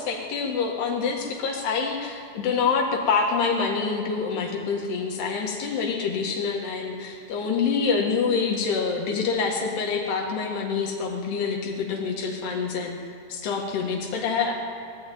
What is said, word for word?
perspective on this because I do not park my money into multiple things. I am still very traditional, and the only uh, new age uh, digital asset where I park my money is probably a little bit of mutual funds and stock units. But I have